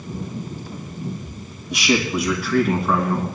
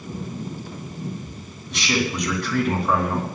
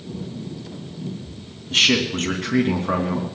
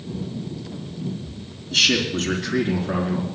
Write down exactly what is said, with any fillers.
The ship was retreating from him.